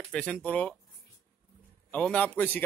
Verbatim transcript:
Passion pro. अब मैं आपको